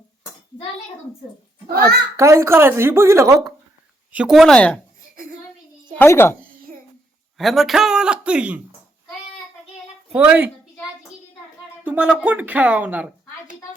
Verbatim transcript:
झाले का तुमचं? काय करायचं हे बघितलं का? हे कोण आहे? हाय का? ह्यांना खेळावं लागतं की होय. तुम्हाला कोण खेळवणार?